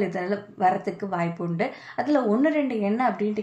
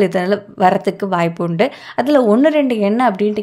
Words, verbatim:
இதனால் வரத்துக்கு வாய்ப்பு உண்டு. அதில் ஒன்று ரெண்டு என்ன அப்படின்ட்டு